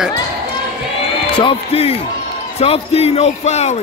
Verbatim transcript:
Tough D. Tough D, no fouling.